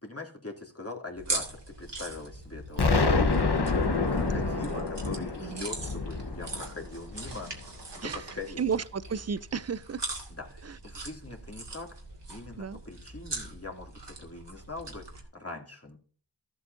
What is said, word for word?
Понимаешь, вот я тебе сказал аллигатор, ты представила себе этого крокодила, который ждет, чтобы я проходил мимо, да И поскорее. ножку откусить. Да, в жизни это не так, именно по Да. причине, и я, может быть, этого и не знал бы раньше,